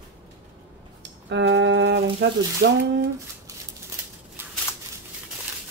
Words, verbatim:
Euh, donc là dedans,